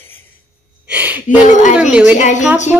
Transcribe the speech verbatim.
No, a gente, a gente